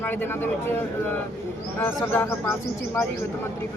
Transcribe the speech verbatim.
ਵਾਲੇ ਦਿਨਾਂ ਦੇ ਵਿੱਚ ਸਰਦਾਰ ਹਰਪਾਲ ਸਿੰਘ ਚੀਮਾ ਜੀ ਵਿੱਤ ਮੰਤਰੀ